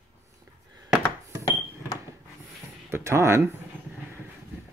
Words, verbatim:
baton